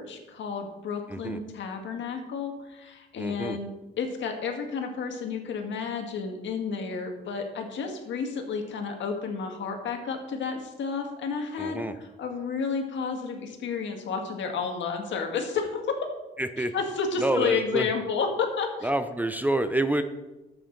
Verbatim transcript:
called Brooklyn Mhm. Tabernacle, Mhm. and it's got every kind of person you could imagine in there, but I just recently kinda opened my heart back up to that stuff, and I had Mhm. a really positive experience watching their online service, so that's such a No, silly that's great. example. No, for sure, it would